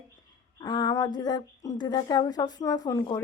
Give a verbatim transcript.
আমার দিদা দিদাকে আমি সবসময় ফোন করি।